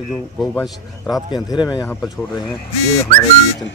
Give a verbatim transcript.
जो गौवंश रात के अंधेरे में यहाँ पर छोड़ रहे हैं, ये हमारे लिए चिंता